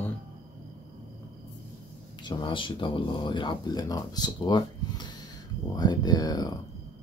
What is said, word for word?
جماعة الشتاء والله يلعب بالإناء بالسطوع. وهيدا